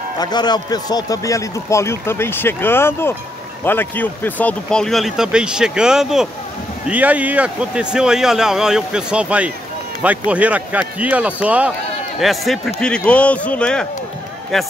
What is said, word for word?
Agora o pessoal também ali do Paulinho também chegando. Olha aqui o pessoal do Paulinho ali também chegando. E aí aconteceu aí, olha, olha o pessoal vai, vai correr aqui, olha só. É sempre perigoso, né? É